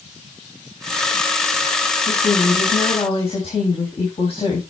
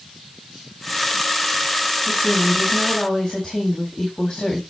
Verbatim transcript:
The dream was not always attained with equal certainty.